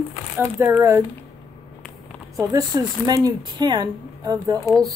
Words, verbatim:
of their, uh, so this is menu ten of the old